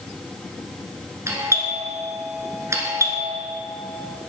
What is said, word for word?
(no speech)